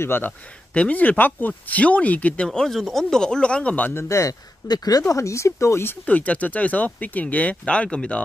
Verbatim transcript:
받아. 데미지를 받고 지온이 있기 때문에 어느 정도 온도가 올라가는 건 맞는데, 근데 그래도 한 이십 도, 이십 도 이 짝 저짝에서 삐끼는 게 나을 겁니다.